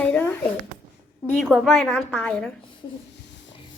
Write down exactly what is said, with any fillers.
ได้ดีกว่าว่ายน้ำตายนะ